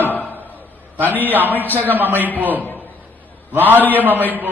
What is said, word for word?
தனி அமைச்சகம் அமைப்போம், வாரியம் அமைப்போம்.